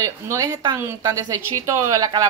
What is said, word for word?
No deje tan, tan desechito la calabaza.